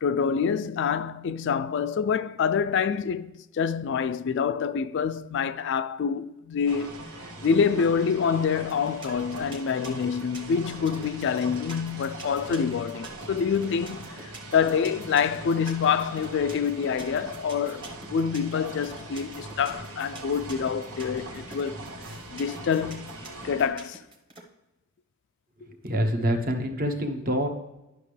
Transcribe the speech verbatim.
tutorials and examples. So but other times it's just noise without the peoples might have to re- rely purely on their own thoughts and imaginations, which could be challenging but also rewarding. So do you think the day light could spark new creativity ideas, or would people just feel stuck and bored without their actual digital products? Yes, that's an interesting thought.